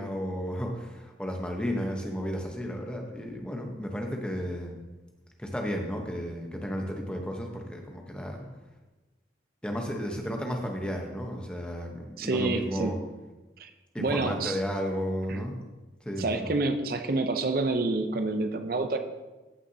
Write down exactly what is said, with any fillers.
o, o las Malvinas y movidas así, la verdad. Y bueno, me parece que, que está bien, ¿no? Que, que tengan este tipo de cosas porque como que da... Y además se, se te nota más familiar, ¿no? O sea, sí, no es lo mismo sí. informarte bueno, de algo, ¿no? Sí, ¿sabes, sí. Qué me, ¿Sabes qué me pasó con el, con el Eternauta?